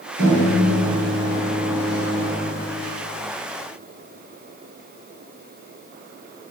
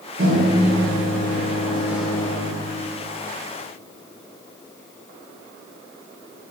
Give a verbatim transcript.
(no speech)